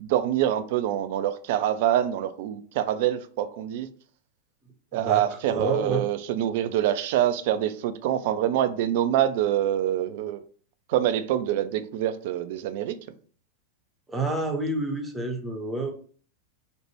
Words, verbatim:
dormir un peu dans, dans leur caravane, dans leur, ou caravelle, je crois qu'on dit, à faire D'accord. euh, se nourrir de la chasse, faire des feux de camp, enfin vraiment être des nomades euh, comme à l'époque de la découverte euh, des Amériques. Ah oui, oui, oui, ça y est, je me... Ouais.